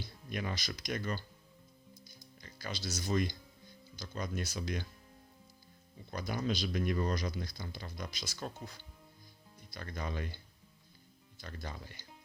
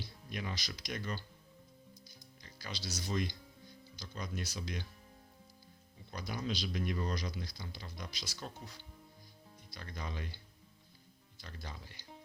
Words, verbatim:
nie ma szybkiego. Każdy zwój dokładnie sobie układamy, żeby nie było żadnych tam, prawda, przeskoków i tak dalej, i tak dalej.